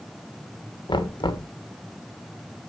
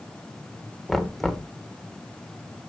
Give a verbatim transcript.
(no speech)